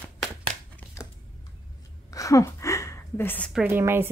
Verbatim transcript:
This is pretty amazing.